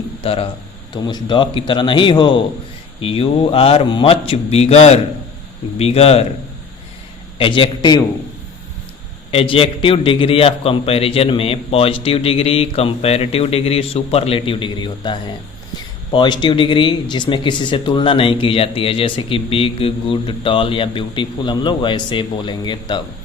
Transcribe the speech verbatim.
तरह, तुम उस डॉग की तरह नहीं हो। You are much bigger, bigger adjective, adjective degree of comparison में positive degree, comparative degree, superlative degree होता है। पॉजिटिव डिग्री जिसमें किसी से तुलना नहीं की जाती है, जैसे कि बिग, गुड, टॉल या ब्यूटीफुल हम लोग वैसे बोलेंगे तब।